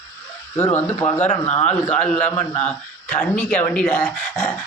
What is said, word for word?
இவர் வந்து பார்க்குற நாலு கால் இல்லாமல் நான் தண்ணிக்க வண்டியில்